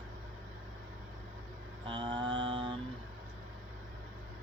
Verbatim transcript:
Um,